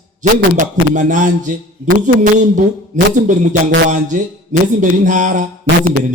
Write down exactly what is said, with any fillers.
je ngomba kurima nanje nduze umwimbu neze imbere umuryango wanje neze imbere intara neze imbere